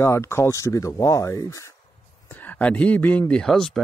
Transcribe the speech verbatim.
God calls to be the wife, and he being the husband